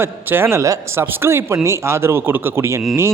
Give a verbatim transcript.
சேனலை சப்ஸ்கிரைப் பண்ணி ஆதரவு கொடுக்கக்கூடிய நீ